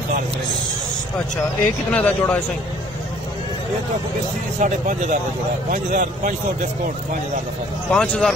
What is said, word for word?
अच्छा ये कितने का जोड़ा है सही? ये तो साढ़े पाँच हजार का जोड़ा, पाँच हजार पाँच सौ डिस्काउंट, पाँच हजार का पाँच हजार